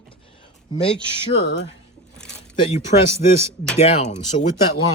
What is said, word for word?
make sure that you press this down. So with that line,